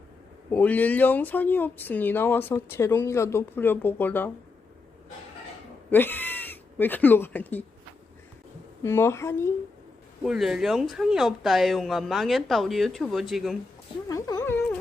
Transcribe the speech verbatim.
올릴 영상이 없으니 나와서 재롱이라도 부려보거라. 왜, 왜 글로 가니? 뭐 하니? 올릴 영상이 없다 애용아. 망했다 우리 유튜브 지금.